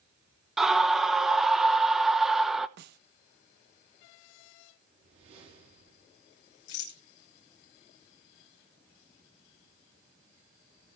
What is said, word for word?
(no speech)